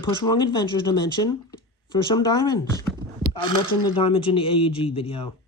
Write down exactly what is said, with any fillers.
Push Along Adventures dimension for some diamonds. I mentioned the diamonds in the A E G video.